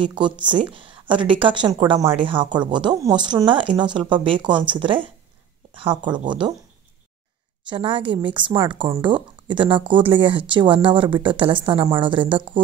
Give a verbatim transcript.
ಕುದಿಸಿ ಅದ್ರ ಡಿಕಾಕ್ಷನ್ ಕೂಡ ಮಾಡಿ ಹಾಕ್ಕೊಳ್ಬೋದು. ಮೊಸರನ್ನ ಇನ್ನೊಂದು ಸ್ವಲ್ಪ ಬೇಕು ಅನಿಸಿದರೆ ಹಾಕ್ಕೊಳ್ಬೋದು. ಚೆನ್ನಾಗಿ ಮಿಕ್ಸ್ ಮಾಡಿಕೊಂಡು ಇದನ್ನು ಕೂದಲಿಗೆ ಹಚ್ಚಿ ಒನ್ ಅವರ್ ಬಿಟ್ಟು ತಲೆ ಸ್ನಾನ ಮಾಡೋದ್ರಿಂದ ಕೂದಲು